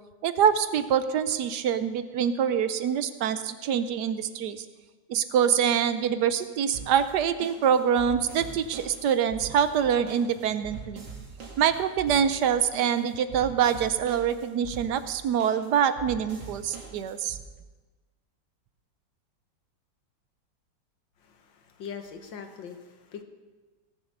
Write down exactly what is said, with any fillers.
It helps people transition between careers in response to changing industries. Schools and universities are creating programs that teach students how to learn independently. Micro credentials and digital badges allow recognition of small but meaningful skills. Yes, exactly.